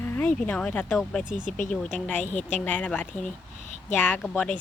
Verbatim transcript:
พี่น้องถ้าตกไปสิสิไปอยู่จังใดเฮ็ดจังใดล่ะบาดทีนี้ยาก็บ่ได้